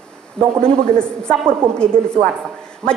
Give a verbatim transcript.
donc dañu bëgg na sapeur pompier dellu si waat fa